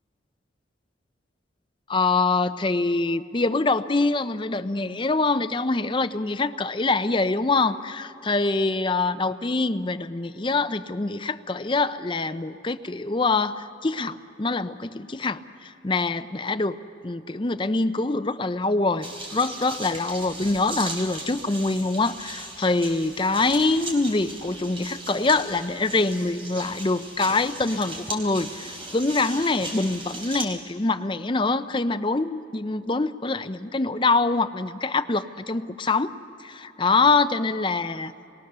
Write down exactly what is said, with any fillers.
Ờ, thì bây giờ bước đầu tiên là mình phải định nghĩa, đúng hông? Để cho ông hiểu là chủ nghĩa khắc kỷ là cái gì, đúng hông? Thì, ờ, đầu tiên về định nghĩa á, thì chủ nghĩa khắc kỷ á là một cái kiểu, ơ, triết học, nó là một cái kiểu triết học mà đã được, ừm, kiểu, người ta nghiên cứu từ rất là lâu rồi, rất rất là lâu rồi, tôi nhớ là hình như là trước công nguyên luôn á. Thì cái việc của chủ nghĩa khắc kỷ á là để rèn luyện lại được cái tinh thần của con người, cứng rắn nè, bình tĩnh nè, kiểu, mạnh mẽ nữa khi mà đối đối mặt với lại những cái nỗi đau hoặc là những cái áp lực ở trong cuộc sống. Đó, cho nên là